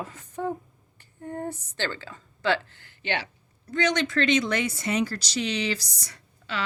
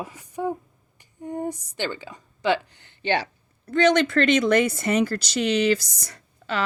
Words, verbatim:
focus. There we go. But yeah, really pretty lace handkerchiefs.